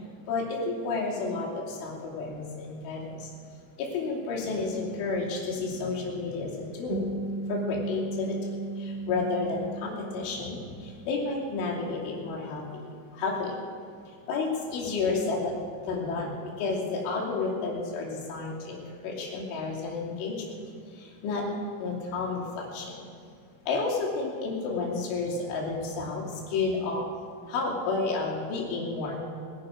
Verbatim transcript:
but it requires a lot of self awareness and guidance. If a young person is encouraged to see social media as a tool for creativity rather than competition, they might navigate it more healthy, healthily. But it's easier said than done because the algorithms are designed to encourage comparison and engagement, not, not calm reflection. I also think influencers uh, themselves could uh, help by uh, being more